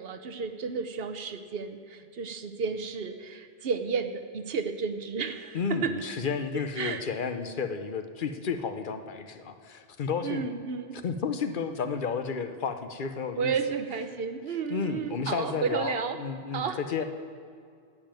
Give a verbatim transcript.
了，就是真的需要时间，就时间是检验的一切的真知。嗯，时间一定是检验一切的一个最最好的一张白纸啊！很高兴嗯嗯。很高兴跟咱们聊的这个话题其实很有意思。我也是很开心，嗯嗯嗯，嗯，我们下次好，再聊，回头聊，嗯嗯，再好。见。